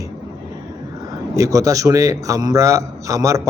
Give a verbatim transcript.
এ কথা শুনে আমরা আমার